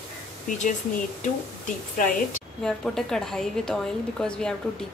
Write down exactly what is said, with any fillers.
We just need to deep fry it. We have put a kadhai with oil because we have to deep